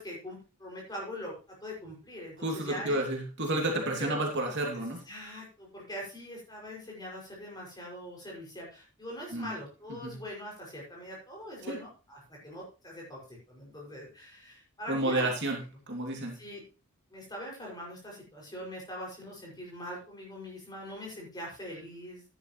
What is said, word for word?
que cum prometo algo y lo trato de cumplir. Entonces, Justo lo que ya te iba a es decir. Tú solita te presionas más por hacerlo, ¿no? exacto, porque así estaba enseñado a ser demasiado servicial. Digo, no es Mm, malo, todo es ujú. bueno hasta cierta medida, todo es Sí. bueno hasta que no se hace tóxico, ¿no? Entonces, para Con mí era moderación, como dicen. sí, me estaba enfermando esta situación, me estaba haciendo sentir mal conmigo misma, no me sentía feliz.